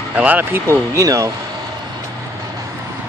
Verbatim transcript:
A lot of people, you know,